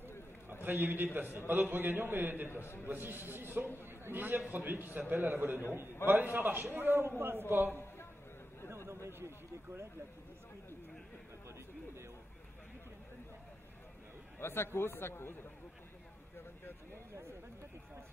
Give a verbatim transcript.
Après, il y a eu déplacés. Pas d'autres gagnants, mais déplacés. Voici ici son dixième produit qui s'appelle à la voile d'eau. On va aller faire marcher là ou pas? Non, non, mais j'ai des collègues là qui discutent. Ah, ça cause, ça cause.